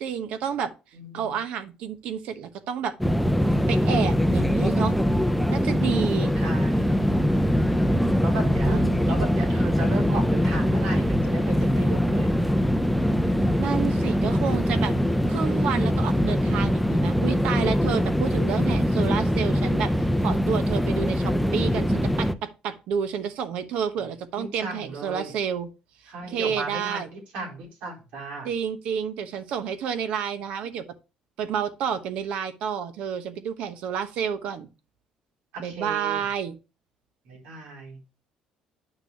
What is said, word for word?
จริงก็ต้องแบบเอาอาหารกินกินเสร็จแล้วก็ต้องแบบไปแอบเลยเนาะน่าจะดีค่ะแล้วแบบเนี้ยแล้วแบบเนี้ยเธอจะเริ่มออกเดินทางเมื่อไหร่ถึงจะได้ไปเซ็นทรัลเวิลด์นั่นสิก็คงจะแบบครึ่งวันแล้วก็ออกเดินทางอย่างนี้นะวิตายแล้วเธอแต่พูดถึงเรื่องเนี่ยโซลาร์เซลล์ฉันแบบขอตัวเธอไปดูในช้อปปี้กันฉันจะปัดปัดปัดดูฉันจะส่งให้เธอเผื่อเราจะต้องเตรียมแผงโซลาร์เซลล์โอเคได้รีบสั่งรีบสั่งจ้าจริงจริงเดี๋ยวฉันส่งให้เธอในไลน์นะไว้เดี๋ยวแบบไปเมาต่อกันในไลน์ต่อเธอฉันไปดูแผงโซลาร์เซลล์ก่อนบ๊ายบายบ๊ายบาย